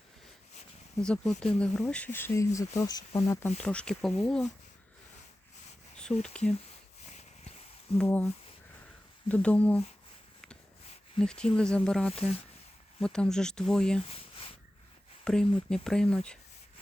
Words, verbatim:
Заплатили гроші ще й за те, щоб вона там трошки побула сутки, бо додому не хотіли забирати, бо там же ж двоє приймуть, не приймуть.